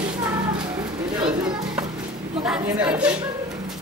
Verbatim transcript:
Ini